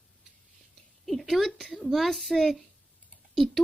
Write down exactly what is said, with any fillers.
І тут вас і тут